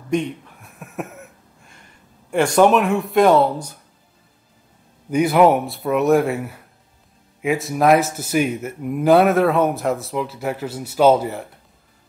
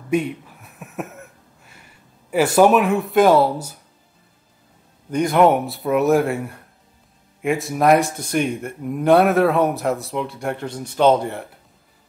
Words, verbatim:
beep. As someone who films these homes for a living, it's nice to see that none of their homes have the smoke detectors installed yet.